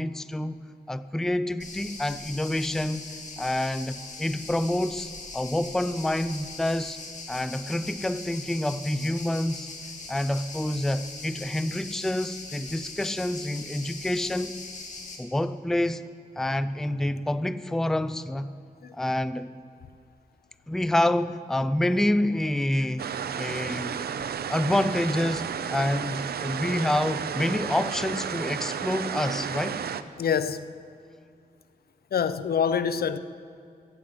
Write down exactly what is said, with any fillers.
leads to uh, creativity and innovation, and it promotes a open mindedness and a critical thinking of the humans, and of course uh, it enriches the discussions in education, workplace, and in the public forums, uh, and we have uh, many uh, uh, advantages, and we have many options to explore us, right? Yes, yes, we already said